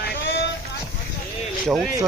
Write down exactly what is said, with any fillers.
ચૌદસો